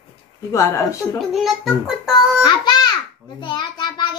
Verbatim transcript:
이거 알아, 싫어? 응. 아빠! 주세요, 짜파게티.